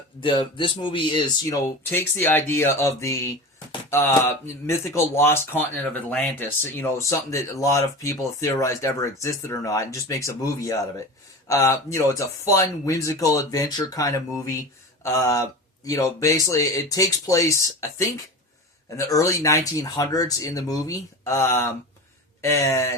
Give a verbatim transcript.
the this movie is, you know, takes the idea of the uh, mythical lost continent of Atlantis, you know, something that a lot of people have theorized ever existed or not, and just makes a movie out of it. Uh, you know, it's a fun, whimsical adventure kind of movie. Uh, you know, basically, it takes place, I think, in the early nineteen hundreds in the movie. Um, and